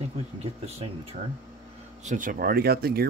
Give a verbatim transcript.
think we can get this thing to turn since I've already got the gear